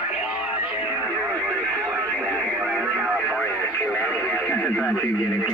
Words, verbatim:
California, too many, man.